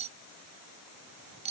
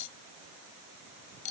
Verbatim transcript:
(no speech)